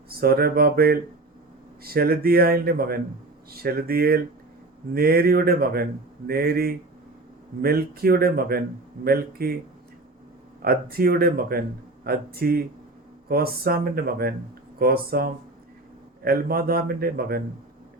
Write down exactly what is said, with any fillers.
സൊരബാബേൽ ശെലതിയാലിൻ്റെ മകൻ, ശെലതിയേൽ നേരിയുടെ മകൻ, നേരി മെൽക്കിയുടെ മകൻ, മെൽക്കി അദ്ധിയുടെ മകൻ, അദ്ധി കോസാമിൻ്റെ മകൻ, കോസാം എൽമാദാമിൻ്റെ മകൻ,